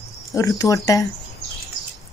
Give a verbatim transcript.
ഒരു തോട്ട